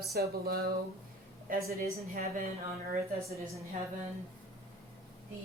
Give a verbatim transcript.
so below, as it is in heaven, on earth as it is in heaven.